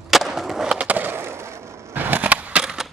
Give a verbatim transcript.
(no speech)